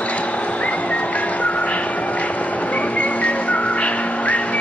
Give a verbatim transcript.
(no speech)